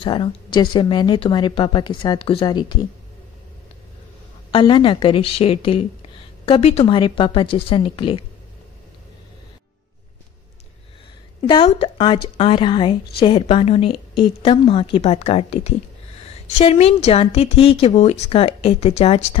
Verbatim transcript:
गुजारो जैसे मैंने तुम्हारे पापा के साथ गुजारी थी। अल्लाह ना करे शेर दिल कभी तुम्हारे पापा जैसा निकले। दाऊद आज आ रहा है। शहरबानों ने एकदम माँ की बात काट दी थी। शर्मीन जानती थी कि वो इसका एहतजाज था